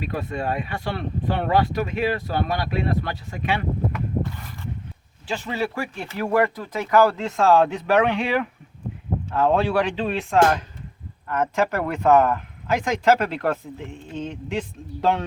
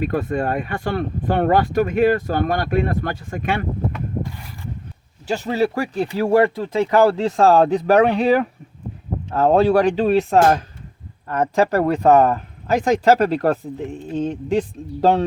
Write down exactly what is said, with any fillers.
because uh, I have some some rust over here, so I'm gonna clean as much as I can. Just really quick, if you were to take out this uh, this bearing here, uh, all you gotta do is uh, uh, tap it with uh, I say tap it because it, it, this don't